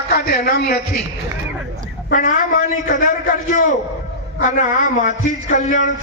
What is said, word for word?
તાકાત એનામ નથી, પણ આ માની કદર કરજો અને આ માથી જ કલ્યાણ